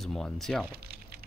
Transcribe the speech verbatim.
什么玩笑